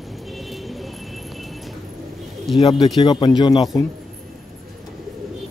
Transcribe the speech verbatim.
ये आप देखिएगा पंजे और नाखून।